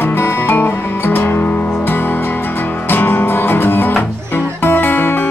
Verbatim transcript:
(no speech)